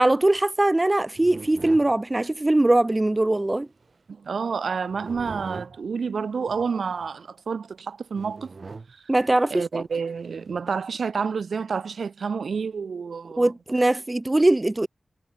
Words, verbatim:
على طول حاسه ان انا في في فيلم رعب، احنا عايشين في فيلم رعب اليومين دول والله. اه آه، مهما تقولي برضو اول ما الاطفال بتتحط في الموقف، ما تعرفيش خالص. آه، ما تعرفيش هيتعاملوا ازاي، ما تعرفيش هيفهموا ايه و... وتنفي تقولي